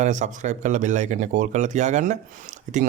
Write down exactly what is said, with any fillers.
Subscribe කරලා bell icon එක call කරලා තියාගන්න. ඉතින්